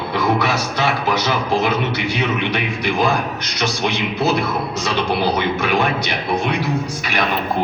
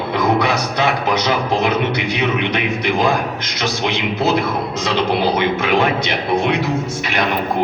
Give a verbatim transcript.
Гукас так бажав повернути віру людей в дива, що своїм подихом за допомогою приладдя видув скляну кулю.